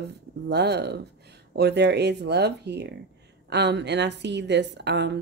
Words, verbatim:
love, or there is love here. Um, and I see this um,